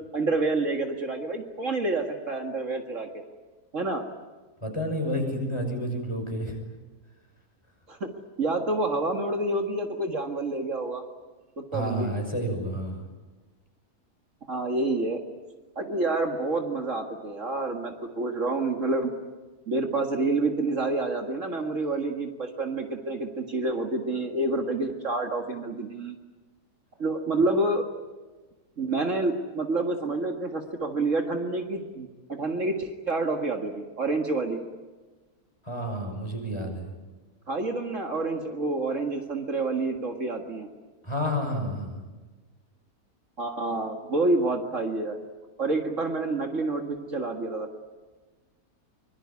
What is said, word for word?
Underwear ले गया था चुरा के। भाई कौन ही ले जा सकता है अंडरवेयर चुरा के, है ना। पता नहीं भाई कितने अजीब अजीब लोग हैं। या तो वो हवा में उड़ गई होगी या तो कोई जानवर ले गया होगा, कुत्ता हाँ ऐसा ही होगा। हाँ यही है। अरे यार बहुत मजा आते थे यार, मैं तो सोच रहा हूँ मतलब मेरे पास रील भी इतनी सारी आ जाती है ना मेमोरी वाली की, बचपन में कितने कितने चीजें होती थी। एक रुपए की चार टॉफी मिलती थी, मतलब मैंने मतलब समझ लो इतनी सस्ती टॉफी ली, अठन्ने की अठन्ने की चार टॉफी आती थी ऑरेंज वाली। हाँ हाँ मुझे भी याद है। खाई है तुमने ऑरेंज, वो ऑरेंज संतरे वाली टॉफी आती है। हाँ हाँ हाँ हाँ वो ही बहुत खाई है यार। और एक बार मैंने नकली नोट भी चला दिया था।